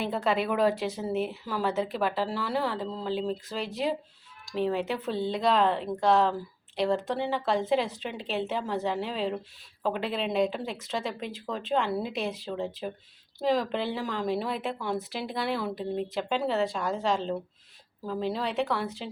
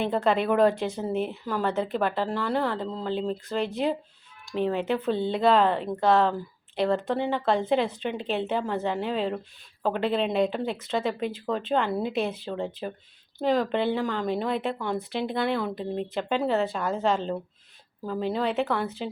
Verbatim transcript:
ఇంకా కర్రీ కూడా వచ్చేసింది. మా మదర్కి బటర్ నాన్, అది మళ్ళీ మిక్స్ వెజ్. మేమైతే ఫుల్గా ఇంకా ఎవరితోనైనా కలిసి రెస్టారెంట్కి వెళ్తే ఆ మజానే వేరు. ఒకటికి రెండు ఐటమ్స్ ఎక్స్ట్రా తెప్పించుకోవచ్చు, అన్ని టేస్ట్ చూడొచ్చు. మేము ఎప్పుడు వెళ్ళినా మా మెనూ అయితే కాన్స్టెంట్గానే ఉంటుంది. మీకు చెప్పాను కదా చాలాసార్లు, మా మెనూ అయితే కాన్స్టెంట్